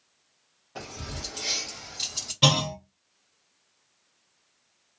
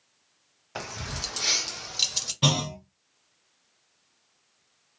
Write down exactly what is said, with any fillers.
(no speech)